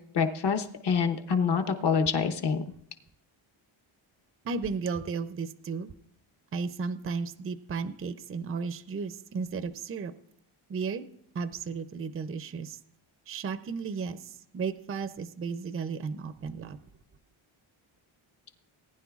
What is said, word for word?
breakfast and I'm not apologizing. I've been guilty of this too. I sometimes dip pancakes in orange juice instead of syrup. Weird? Absolutely delicious. Shockingly, yes. Breakfast is basically an open love.